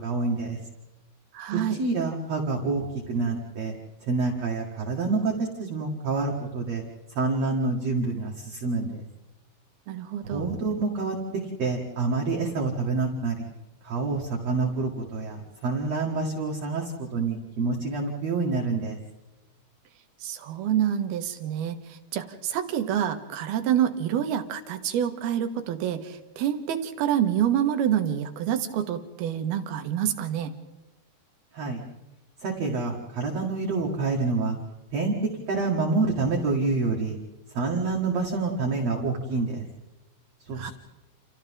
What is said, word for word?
が多いんです。はい。口や歯が大きくなって、背中や体の形も変わることで産卵の準備が進むんです。なるほど。行動も変わってきて、あまり餌を食べなくなり、顔を遡ることや産卵場所を探すことに気持ちが向くようになるんです。そうなんですね。じゃあ、鮭が体の色や形を変えることで、天敵から身を守るのに役立つことって何かありますかね？はい。鮭が体の色を変えるのは、天敵から守るためというより、産卵の場所のためが大きいんです。そし